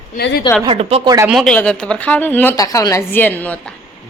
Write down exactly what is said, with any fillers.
નથી તમારે ભાટું પકોડા મોકલો તો તમારે ખાવાનું નહોતા ખાવાના જેન નહોતા